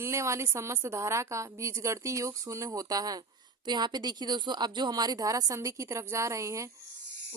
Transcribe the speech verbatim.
मिलने वाली समस्त धारा का बीजगणितीय योग शून्य होता है। तो यहाँ पे देखिए दोस्तों, अब जो हमारी धारा संधि की तरफ जा रही है